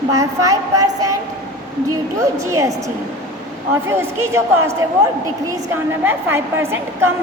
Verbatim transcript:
by five percent due to G S T, और फिर उसकी जो कॉस्ट है वो डिक्रीज का मतलब है फाइव परसेंट कम